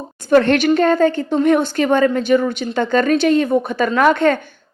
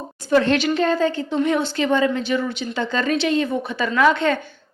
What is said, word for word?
इस पर हिजन कहता है कि तुम्हें उसके बारे में जरूर चिंता करनी चाहिए, वो खतरनाक है।